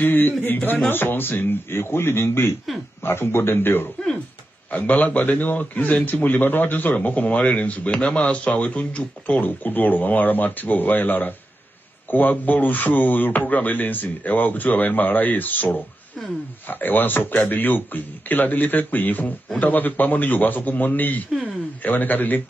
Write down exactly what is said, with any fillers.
ibi tí mo sọ ń sìn Èkó lè mi gbé màá tún gbọ́ dẹ́ndé ọ̀rọ̀ àgbàlagbàdé ni wọn kì í ṣe tí mo lè máa tó wá ti sọ̀rọ̀ mọ́kàn máa rẹ́rìn ṣùgbọ́n ẹ máa sọ àwọn tó ń jù tọ̀rọ̀ òkúdó ọ̀rọ̀ máa ara máa tí bọ̀ bàbá yẹn lára kó wá gbọ́rọ̀ ṣó program ẹ lè ń sìn ẹ wá òbí tí bàbá yẹn máa ráyè sọ̀rọ̀ ẹ wá ń sọ pé Adélé ò pè yín kí ládélé fẹ́ pè yín fún òun tá a bá fi pamọ́ ní Yorùbá sọ pé mọ́ níyì ẹ wá ní kádélé